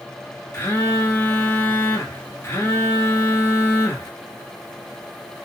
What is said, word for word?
(no speech)